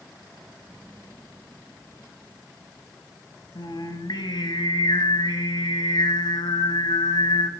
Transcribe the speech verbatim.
(no speech)